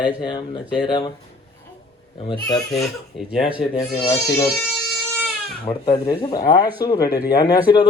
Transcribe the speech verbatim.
છે આમના ચહેરામાં અમારી સાથે એ જ્યાં છે ત્યાંથી આશીર્વાદ મળતા જ રહે છે. આ શું રડેલી? આને આશીર્વાદ